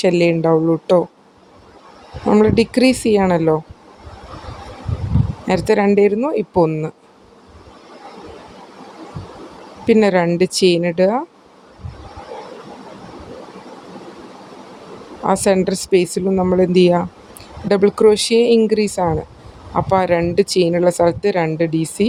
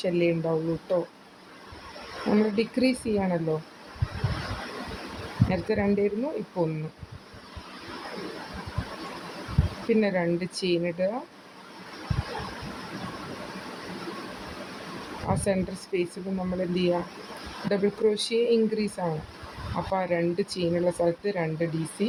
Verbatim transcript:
അല്ലേ ഉണ്ടാവുള്ളൂ കേട്ടോ. നമ്മൾ ഡിക്രീസ് ചെയ്യണമല്ലോ. നേരത്തെ രണ്ടായിരുന്നു, ഇപ്പോൾ ഒന്ന്. പിന്നെ രണ്ട് ചെയിൻ ഇടുക. ആ സെൻറ്റർ സ്പേസിലും നമ്മൾ എന്ത് ചെയ്യുക, ഡബിൾ ക്രോഷ്യ ഇൻക്രീസ് ആണ്. അപ്പോൾ ആ രണ്ട് ചെയിനുള്ള സ്ഥലത്ത് രണ്ട് ഡി സി,